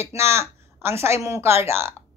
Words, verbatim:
na ang sa imong card uh,